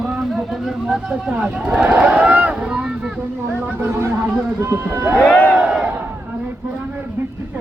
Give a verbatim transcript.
কোরআন গোপনে মরতে চায়, কোরআন গোপনে আল্লাহ দরবারে হাজিরা দিতে চায়। আর এই কোরআনের ভিত্তিতে